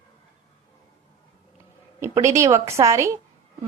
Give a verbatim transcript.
ఇప్పుడు ఇది ఒకసారి